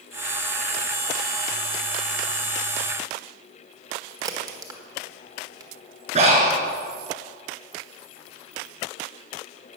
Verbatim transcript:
(no speech)